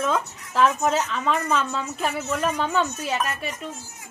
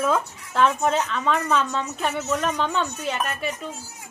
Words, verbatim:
তারপরে আমার মাম্মামকে আমি বললাম মাম্মাম তুই একা একা একটু